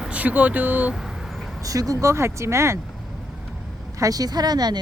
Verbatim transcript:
죽어도 죽은 것 같지만 다시 살아나는